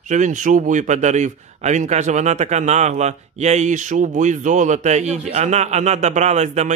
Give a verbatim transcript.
що він шубу їй подарив, а він каже, вона така нагла, я їй шубу і золото, і вона, вона добралась до моєї